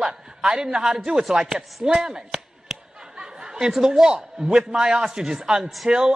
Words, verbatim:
left. I didn't know how to do it, so I kept slamming into the wall with my ostriches until